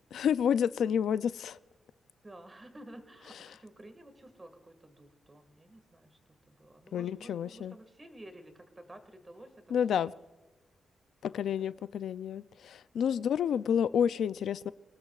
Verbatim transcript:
Водятся, не водятся. Да. В Украине вот чувствовала какой-то дух в доме, я не знаю, что это было. Ну, Ну, может быть, ничего потому себе. что мы все верили, как-то, да, передалось это Ну да, все. поколение поколение. Ну, здорово, было очень интересно